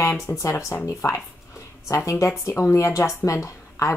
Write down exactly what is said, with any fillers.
grams instead of seventy-five. So I think that's the only adjustment I